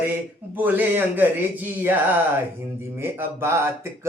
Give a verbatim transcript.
बोले अंग्रेजिया, हिंदी में अब बात कर।